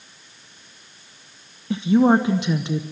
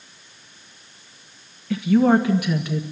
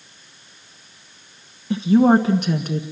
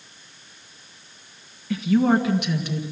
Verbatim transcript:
If you are contented,